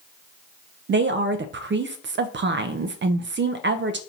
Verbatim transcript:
They are the priests of pines and seem ever to